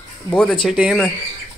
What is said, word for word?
बहुत अच्छी टीम है।